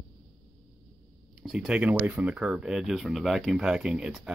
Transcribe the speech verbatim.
See, taken away from the curved edges from the vacuum packing, it's